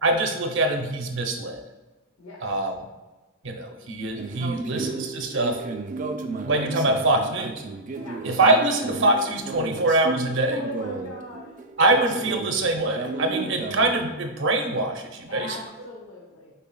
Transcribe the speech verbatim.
I just look at him, he's misled. Yeah. Um, you know, he is, And he how listens to I stuff, can go to my like you're talking about website Fox News. to get the If I listen to Fox News twenty-four hours a day, go I would feel the same way. I mean, it kind of it brainwashes you, basically.